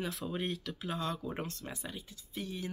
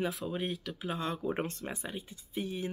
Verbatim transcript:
Mina favoritupplagor, de som är så här riktigt fin.